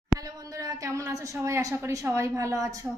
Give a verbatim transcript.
Hello বন্ধুরা, কেমন আছো সবাই? আশা করি সবাই ভালো আছো।